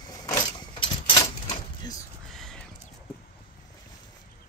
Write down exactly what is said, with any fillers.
Yes.